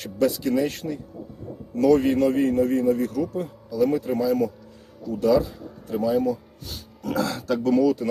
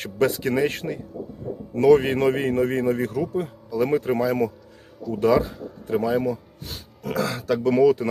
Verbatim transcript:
безкінечний, нові, нові, нові, нові групи, але ми тримаємо удар, тримаємо, так би мовити,